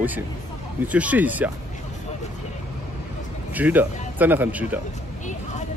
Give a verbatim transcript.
不行，你去试一下，值得，真的很值得。